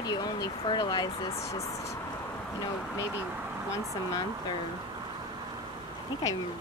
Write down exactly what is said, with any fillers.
You only fertilize this just, you know, maybe once a month, or I think I